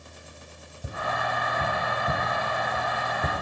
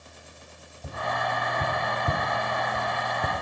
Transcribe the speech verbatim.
(no speech)